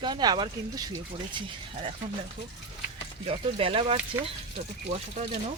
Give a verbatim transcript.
কারণে আবার কিন্তু শুয়ে পড়েছি। আর এখন দেখো যত বেলা বাড়ছে তত কুয়াশাটাও যেন